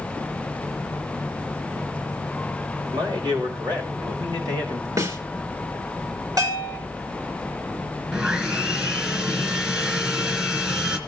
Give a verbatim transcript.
My idea were correct. We need to hit him.